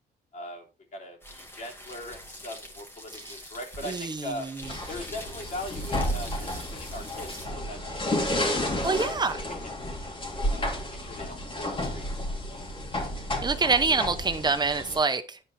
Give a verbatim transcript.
Uh, we got to be gentler and stuff, and more politically correct. But I think uh, there is definitely value in uh, teaching our kids that. Well, yeah. You look at any animal kingdom, and it's like